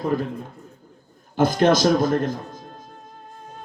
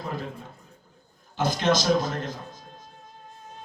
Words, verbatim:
করবেন না। আজকে আসরে বলে গেলাম।